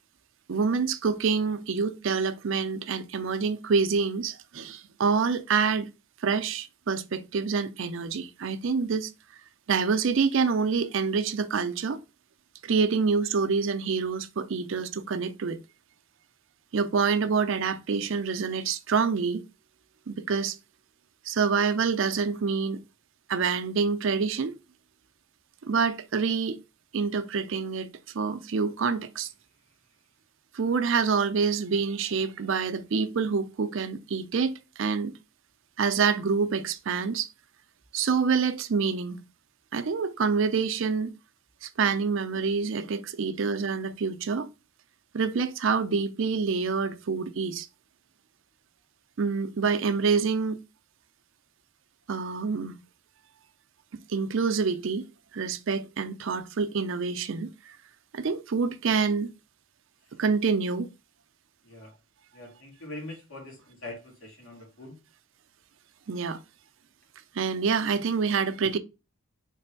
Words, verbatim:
Women's cooking, youth development, and emerging cuisines all add fresh perspectives and energy. I think this diversity can only enrich the culture, creating new stories and heroes for eaters to connect with. Your point about adaptation resonates strongly because survival doesn't mean abandoning tradition but reinterpreting it for few contexts. Food has always been shaped by the people who cook and eat it, and as that group expands, so will its meaning. I think the conversation spanning memories, ethics, eaters, and the future reflects how deeply layered food is. Mm, by embracing um, inclusivity, respect, and thoughtful innovation, I think food can continue. Yeah, yeah. Thank you very much for this insightful session on the food. Yeah, and yeah, I think we had a pretty